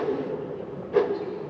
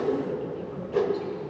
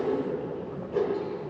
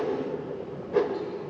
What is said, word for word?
(no speech)